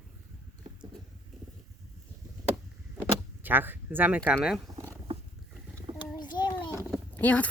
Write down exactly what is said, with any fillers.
Ciach, zamykamy. I